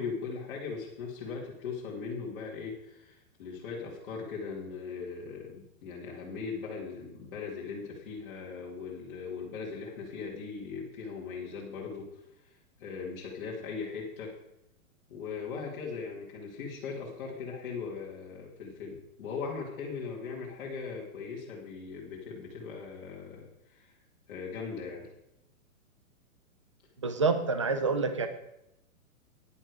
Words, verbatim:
وكل حاجة، بس في نفس الوقت بتوصل منه بقى إيه لشوية أفكار كده، إن يعني أهمية بقى البلد اللي أنت فيها، وال- والبلد اللي إحنا فيها دي فيها مميزات برضو آه، مش هتلاقيها في أي حتة، و- وهكذا. يعني كانت فيه شوية أفكار كده حلوة في الفيلم. وهو أحمد حلمي لما بيعمل حاجة كويسة بي- بت- بتبقى آه، جامدة يعني. بالظبط، انا عايز اقول لك يعني